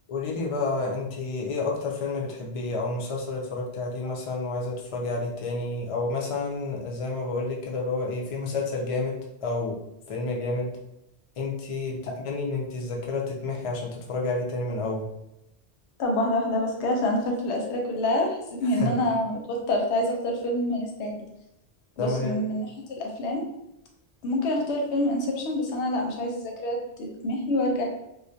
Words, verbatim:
قولي لي بقى انت ايه اكتر فيلم بتحبيه او مسلسل اتفرجتي عليه مثلا وعايزة تتفرجي عليه تاني، او مثلا زي ما بقولك كده اللي هو ايه، في مسلسل جامد او فيلم جامد انت بتتمني ان انت الذاكرة تتمحي عشان تتفرجي عليه تاني من الاول. طب واحدة واحدة بس كده عشان دخلت الأسئلة كلها حسيتني إن أنا اتوترت، عايزة أختار فيلم يستاهل. بص، من تمام. من ناحية الأفلام ممكن أختار فيلم انسبشن، بس أنا لأ، مش عايزة الذاكرة تتمحي وأرجع